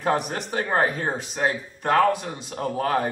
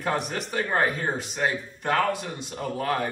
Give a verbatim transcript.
Because this thing right here saved thousands of lives.